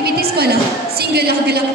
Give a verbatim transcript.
Mit Escola, single de la